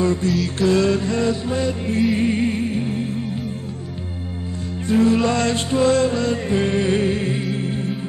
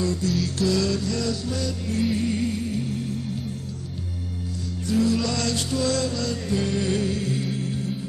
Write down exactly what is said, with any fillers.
Your beacon has led me through life's toil and pain.